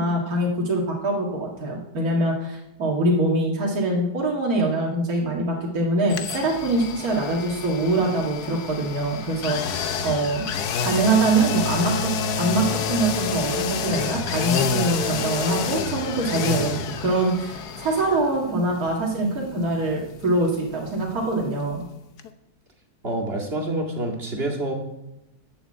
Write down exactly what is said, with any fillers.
아 방의 구조를 바꿔볼 것 같아요. 왜냐면 어 우리 몸이 사실은 호르몬의 영향을 굉장히 많이 받기 때문에 세라토닌 수치가 낮아질수록 우울하다고 들었거든요. 그래서 어 가능하다면 뭐 안마크 안마커튼을 좀 어떻게든가 다림목으로 변경을 하고 성분도 자주 그런 사사로운 변화가 사실은 큰 변화를 불러올 수 있다고 생각하거든요. 어, 말씀하신 것처럼 집에서